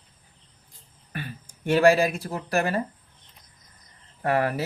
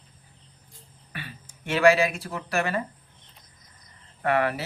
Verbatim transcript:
এর বাইরে আর কিছু করতে হবে না।